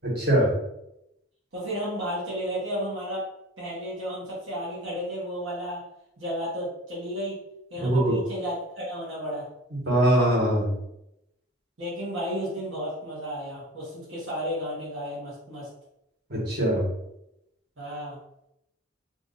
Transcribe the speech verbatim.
अच्छा। तो फिर हम बाहर चले गए थे। अब हमारा बहनें जो हम सबसे आगे खड़े थे वो वाला जगह तो चली गई, फिर हमें ओ। पीछे जाके खड़ा होना पड़ा। हाँ हाँ हाँ हाँ। लेकिन भाई उस दिन बहुत मज़ा आया, उसके सारे गाने गाए मस्त मस्त। अच्छा। हाँ।